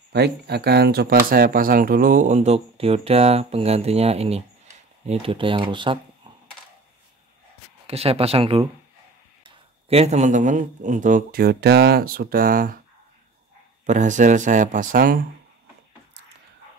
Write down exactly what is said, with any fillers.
Baik, akan coba saya pasang dulu untuk dioda penggantinya ini. Ini dioda yang rusak. Oke, saya pasang dulu. Oke teman-teman, untuk dioda sudah berhasil saya pasang.